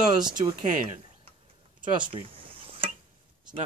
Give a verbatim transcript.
does to a can. Trust me.